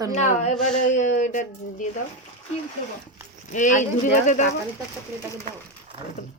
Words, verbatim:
না এবার এটা দিয়ে দাও কি দেব এই ধুরি হাতে দাও তরকারিটা চকলেটটাকে দাও